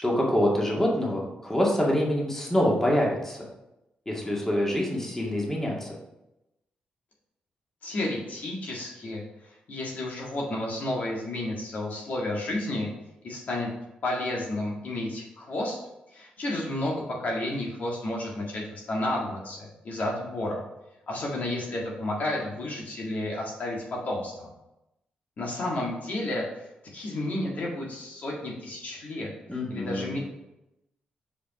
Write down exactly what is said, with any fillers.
то у какого-то животного хвост со временем снова появится, если условия жизни сильно изменятся. Теоретически, если у животного снова изменятся условия жизни и станет полезным иметь хвост, через много поколений хвост может начать восстанавливаться из-за отбора, особенно если это помогает выжить или оставить потомство. На самом деле такие изменения требуют сотни тысяч лет или даже Мгм.